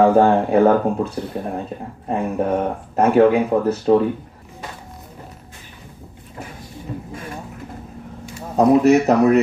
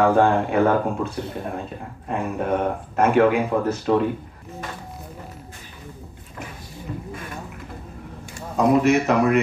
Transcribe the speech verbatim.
அதுதான் எல்லாருக்கும் பிடிச்சிருக்குன்னு நினைக்கிறேன். And thank you again for this story. அமுதே தமிழே